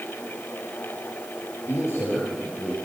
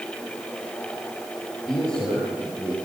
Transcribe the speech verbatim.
Insert